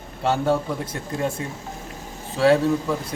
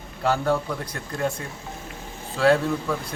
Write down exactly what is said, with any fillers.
कांदा उत्पादक शेतकरी असेल, सोयाबीन उत्पादक